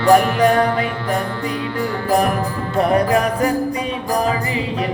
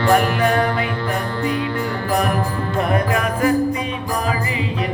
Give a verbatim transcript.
வல்லமை தந்திடுவார் பராசக்தி வாழிய